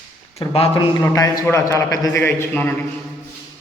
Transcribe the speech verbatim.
So బాత్రూమ్లో tiles కూడా చాలా పెద్దదిగా ఇచ్చున్నానండి.